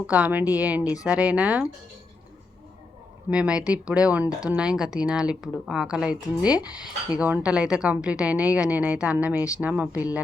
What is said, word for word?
Comment చేయండి సరేనా. మేమైతే ఇప్పుడే వండుతున్నా, ఇంకా తినాలి ఇప్పుడు, ఆకలి అవుతుంది. ఇక వంటలు అయితే కంప్లీట్ అయినాయి. ఇక నేనైతే అన్నం వేసిన, మా పిల్లలు